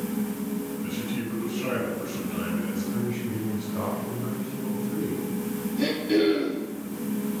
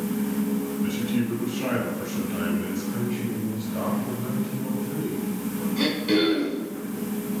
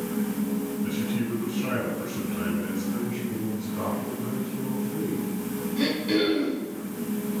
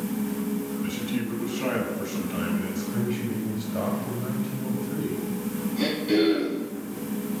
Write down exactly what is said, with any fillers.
Mister T was silent for some time, and his clenching would stop when nineteen oh three.